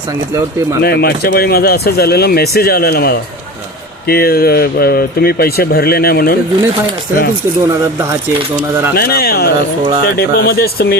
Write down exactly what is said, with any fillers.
सांगितल्यावर ते नाही. मागच्या वेळी माझं असं झालेलं, मेसेज आलेला मला की तुम्ही पैसे भरले नाही म्हणून. जुने फाईन असतात तुमचे दोन हजार दहाचे दोन हजार नाही नाही सोळा डेपोमध्येच तुम्ही